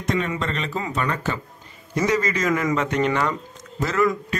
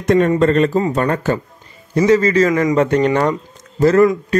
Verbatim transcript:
அனைத்து நண்பர்களுக்கும் வணக்கம். இந்த வீடியோ என்னன்னு பார்த்தீங்கன்னா, வெறும்